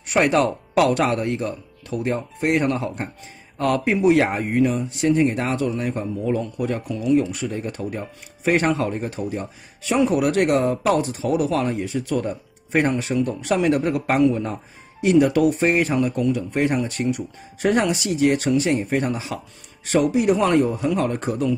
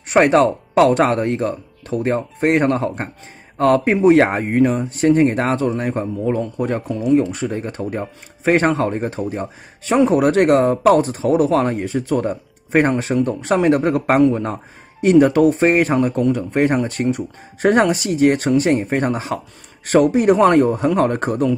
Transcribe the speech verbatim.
帅到爆炸的一个头雕，非常的好看。 啊、呃，并不亚于呢先前给大家做的那一款魔龙或者恐龙勇士的一个头雕，非常好的一个头雕。胸口的这个豹子头的话呢，也是做的非常的生动，上面的这个斑纹啊，印的都非常的工整，非常的清楚，身上的细节呈现也非常的好。手臂的话呢，有很好的可动